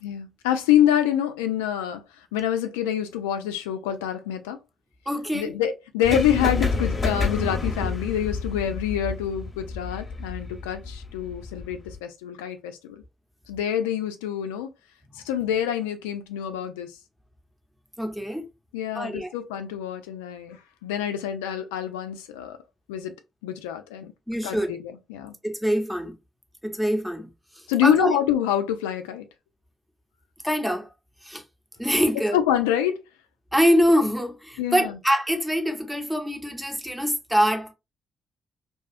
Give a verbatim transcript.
Yeah. I've seen that, you know, in uh, when I was a kid, I used to watch this show called Tarak Mehta. They, Okay. they, there they had this Guj- uh, Gujarati family. They used to go every year to Gujarat and to Kutch to celebrate this festival, Kite Festival. So there they used to, you know, so from there I knew, came to know about this. Okay. Yeah, All it was right. so fun to watch, and I then I decided I'll I'll once uh, visit Gujarat and You Kutch should. area. Yeah. It's very fun. It's very fun. So do you Also, know how to how to fly a kite? kind of like It's uh, so fun, right? I know, but Yeah. uh, it's very difficult for me to just, you know, start